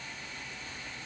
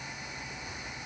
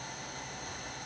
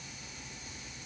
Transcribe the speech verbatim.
(no speech)